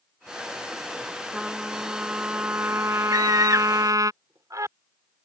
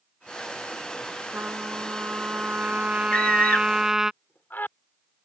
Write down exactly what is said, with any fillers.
(no speech)